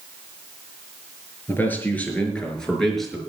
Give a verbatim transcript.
The best use of income forbids the